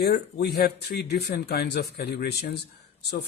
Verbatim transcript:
Here we have three different kinds of calibrations. So